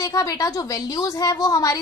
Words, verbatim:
देखा बेटा जो वैल्यूज है वो हमारी